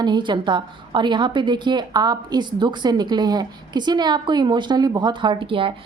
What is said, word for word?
नहीं चलता। और यहाँ पे देखिए आप इस दुख से निकले हैं, किसी ने आपको इमोशनली बहुत हर्ट किया है।